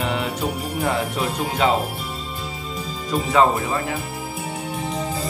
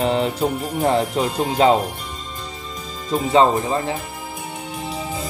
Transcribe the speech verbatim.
Trùng cũng là trùng dầu, trùng dầu cho bác nhé.